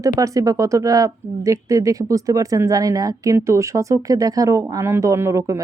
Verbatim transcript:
বুঝতে পারছি বা কতটা দেখতে দেখে বুঝতে পারছেন জানি না, কিন্তু স্বচক্ষে দেখারও আনন্দ অন্যরকমের।